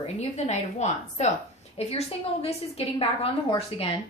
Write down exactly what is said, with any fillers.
And you have the Knight of Wands. So if you're single, this is getting back on the horse again.